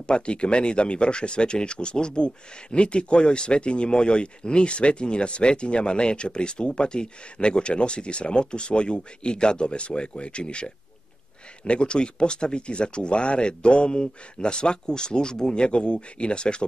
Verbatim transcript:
upati k meni da mi vrše svećeničku službu, niti kojoj svetinji mojoj, ni svetinji na svetinjama neće pristupati, nego će nositi sramotu svoju i gadove svoje koje činiše. Nego ću ih postaviti za čuvare domu, na svaku službu njegovu i na sve što